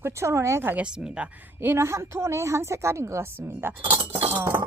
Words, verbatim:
구천 원에 가겠습니다. 얘는 한 톤에 한 색깔인 것 같습니다. 어,